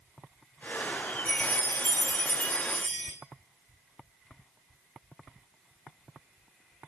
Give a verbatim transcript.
(no speech)